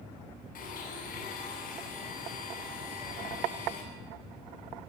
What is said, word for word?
(no speech)